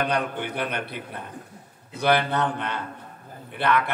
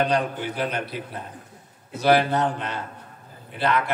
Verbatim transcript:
কইতা না ঠিক না জয় নাও না এটা আকার